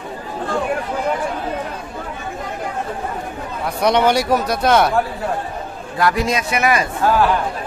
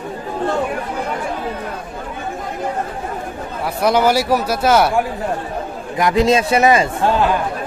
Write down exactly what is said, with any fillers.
আসসালামু আলাইকুম চাচা, গাভী নিয়ে আসছেন?